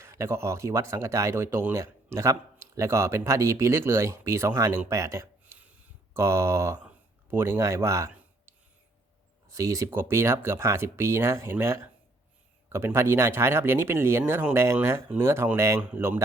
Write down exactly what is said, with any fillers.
แล้วก็ออกที่วัดสังกระจายโดยตรงเนี่ยนะครับแล้วก็เป็นพระดีปีลึกเลยปีสองห้าหนึ่งแปดเนี่ยก็พูดง่ายๆว่าสี่สิบกว่าปีนะครับเกือบห้าสิบปีนะเห็นไหมฮะก็เป็นพระดีน่าใช้ครับเหรียญนี้เป็นเหรียญเนื้อทองแดงนะฮะเนื้อทองแดงลม